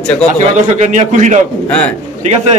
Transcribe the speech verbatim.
দর্শকদের নিয়ে খুশি থাক। হ্যাঁ ঠিক আছে।